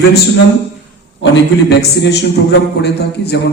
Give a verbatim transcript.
প্রিভেনশনাল অনেকগুলি vaccination programme করে থাকি, যেমন